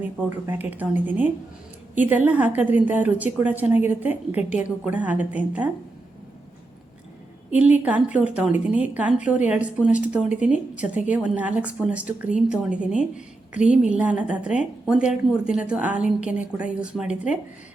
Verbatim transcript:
Powder packet ತೊಗೊಂಡಿದ್ದೀನಿ. ಇದೆಲ್ಲ ಹಾಕೋದ್ರಿಂದ ರುಚಿ ಕೂಡ ಚೆನ್ನಾಗಿರುತ್ತೆ, ಗಟ್ಟಿಯಾಗೂ ಕೂಡ ಆಗುತ್ತೆ ಅಂತ. ಇಲ್ಲಿ ಕಾರ್ನ್ಫ್ಲೋರ್ ತೊಗೊಂಡಿದ್ದೀನಿ. ಕಾರ್ನ್ಫ್ಲೋರ್ ಎರಡು ಸ್ಪೂನಷ್ಟು ತೊಗೊಂಡಿದ್ದೀನಿ. ಜೊತೆಗೆ ಒಂದು ನಾಲ್ಕು ಸ್ಪೂನಷ್ಟು ಕ್ರೀಮ್ ತೊಗೊಂಡಿದ್ದೀನಿ. ಕ್ರೀಮ್ ಇಲ್ಲ ಅನ್ನೋದಾದರೆ ಒಂದೆರಡು ಮೂರು ದಿನದ್ದು ಹಾಲಿನ ಕೆನೆ ಕೂಡ ಯೂಸ್ ಮಾಡಿದರೆ